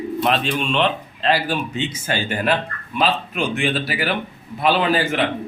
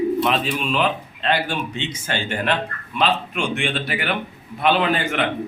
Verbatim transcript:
মাদি এবং নর একদম বিগ সাইজ, দেখেন না, মাত্র দুই হাজার টাকা এরকম ভালো মানের এক জোড়া